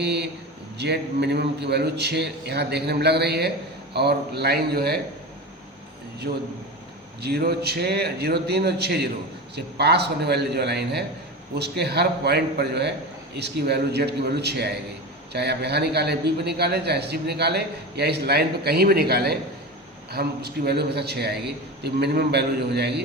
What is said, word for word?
Z minimum की value छः यहाँ देखने में लग रही है और लाइन जो है जो जीरो छः जीरो तीन और छः जीरो से पास होने वाली जो लाइन है उसके हर पॉइंट पर जो है इसकी वैल्यू जेड की वैल्यू छः आएगी। चाहे आप यहाँ निकालें, बी पे निकालें, चाहे सी पे निकालें या इस लाइन पे कहीं भी निकालें, हम उसकी वैल्यू हमेशा छः आएगी। तो मिनिमम वैल्यू जो हो जाएगी